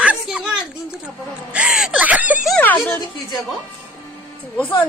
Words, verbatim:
के को दिन्छ थप्पड। खिचेको?